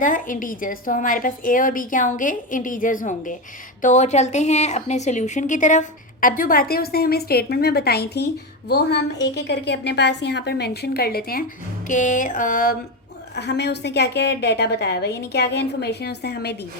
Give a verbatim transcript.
The integers, तो हमारे पास ए और बी क्या होंगे, इंटीजर्स होंगे। तो चलते हैं अपने सोल्यूशन की तरफ। अब जो बातें उसने हमें स्टेटमेंट में बताई थी वो हम एक एक करके अपने पास यहाँ पर मेंशन कर लेते हैं कि हमें उसने क्या क्या डाटा बताया हुआ, यानी क्या क्या इन्फॉर्मेशन उसने हमें दी है।